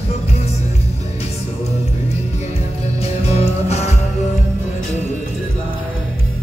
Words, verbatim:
(no speech)